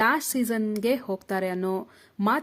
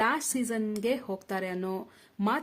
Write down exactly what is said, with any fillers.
task ಸೀಸನ್ಗೆ ಹೋಗ್ತಾರೆ ಅನ್ನೋ ಮಾತು